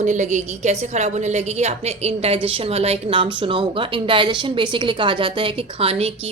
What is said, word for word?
होने लगेगी। कैसे ख़राब होने लगेगी? आपने इंडाइजेशन वाला एक नाम सुना होगा। इंडाइजेशन बेसिकली कहा जाता है कि खाने की